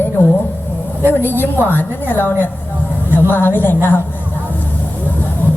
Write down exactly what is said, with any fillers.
ไอ้หนูไอ้วันนี้ยิ้มหวานนะเนี่ยเราเนี่ยทำมาไม่แต่งหน้า